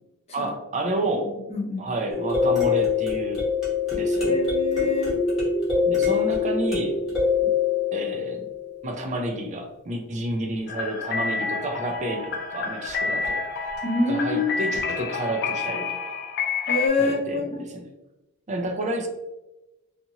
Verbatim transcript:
あ、あれを、うんうん。はい、若漏れっていうんですよね。で、その中に、えー、まあ、玉ねぎが、みじん切りにされた玉ねぎとか、ハラペーニョとか、メキシコだと、が入って、ちょっと辛くしたりとか、されてるんですよね。タコライス